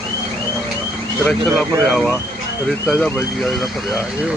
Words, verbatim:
character ਲੱਭ ਰਿਹਾ ਵਾ, ਰੇਤਾ ਜਿਹਾ ਬਜੀ ਵਾਲੇ ਦਾ ਭਰਿਆ ਇਹ